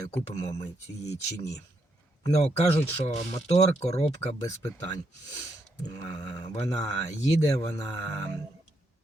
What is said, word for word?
купимо ми її чи ні. Ну, кажуть, що мотор, коробка без питань. Вона їде, вона